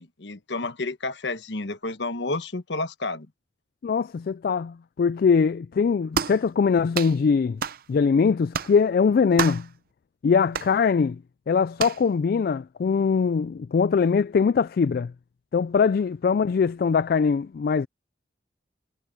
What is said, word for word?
e tomo aquele cafezinho depois do almoço, tô lascado. Nossa, você tá. Porque tem certas combinações de, de alimentos que é, é um veneno. E a carne, ela só combina com, com outro alimento que tem muita fibra. Então, para uma digestão da carne mais